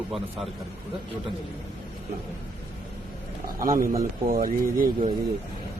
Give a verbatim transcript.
బాణ సార్ గారికి కూడా ఇవ్వడం జరిగింది. అన్న మిమ్మల్ని